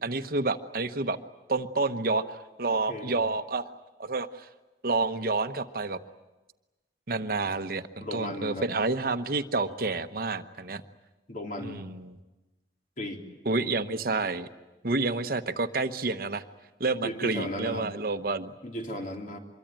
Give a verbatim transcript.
อันนี้คือแบบอันนี้คือแบบต้นต้นย้อนรอโอเคยออ่ะขอโทษครับลองย้อนกลับไปแบบนานๆเลยอะเป็นโรมันเออเป็นมันอารยธรรมที่เก่าแก่มากอันเนี้ยโรมันอืมกรีกอุ้ยยังไม่ใช่อุ้ยยังไม่ใช่แต่ก็ใกล้เคียงแล้วนะเริ่มยุคยุคแถมากรีกวนั้นนะครับเริ่มมาโรมันยุคแถวนั้นนะครับ